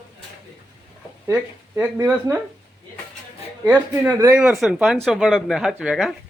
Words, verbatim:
એક એક દિવસ ને એસટી ના ડ્રાઈવર છે પાંચસો બળદ ને સાચવે કા